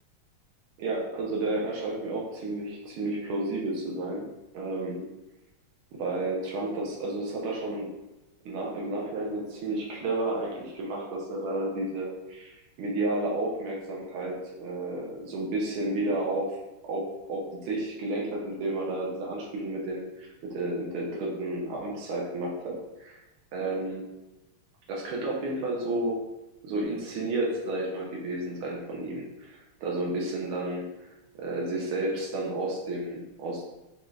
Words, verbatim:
Ja, also der erscheint mir auch ziemlich, ziemlich plausibel zu sein, ähm, weil Trump das, also das hat er schon nach, im Nachhinein jetzt ziemlich clever eigentlich gemacht, dass er da diese mediale Aufmerksamkeit äh, so ein bisschen wieder auf, auf, auf sich gelenkt hat, indem er da diese Anspielung mit, den, mit, der, mit der dritten Amtszeit gemacht hat. Ähm, Das könnte auf jeden Fall so, so inszeniert, sag ich mal, gewesen sein von ihm. Da so ein bisschen dann äh, sich selbst dann aus dem, aus